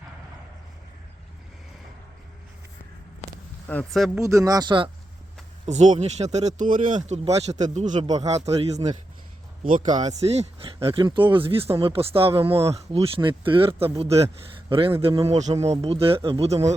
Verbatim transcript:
Це буде наша зовнішня територія. Тут бачите дуже багато різних локацій. Крім того, звісно, ми поставимо лучний тир та буде ринг, де ми можемо буде, будемо